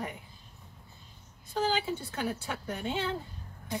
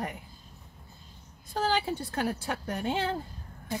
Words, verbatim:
So then I can just kind of tuck that in. I